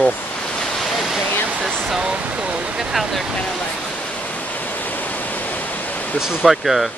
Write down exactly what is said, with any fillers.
Their dance is so cool. Look at how they're kind of like... This is like a